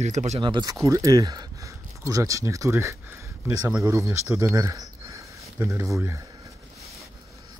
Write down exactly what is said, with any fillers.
irytować, a nawet wkur, y, wkurzać niektórych. Mnie samego również to dener, denerwuje.